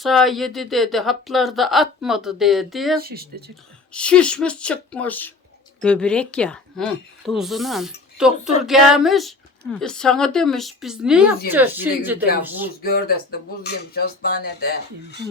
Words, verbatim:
Sağ yedi dedi, hapları da atmadı dedi. Şişti, şişmiş çıkmış. Böbrek ya, hı. Tuzundan. Doktor gelmiş, e, sana demiş biz ne buz yapacağız yemiş, şimdi demiş. Buz gördüğünde buz yemiş hastanede.